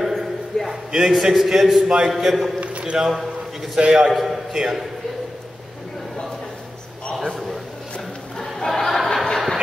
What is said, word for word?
Yeah. You think six kids might get, you know, you can say, I can't. Everywhere.